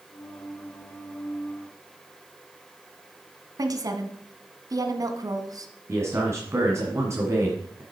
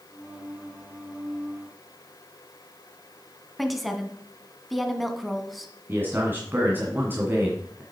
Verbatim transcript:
twenty-seven. Vienna milk rolls. The astonished birds at once obeyed.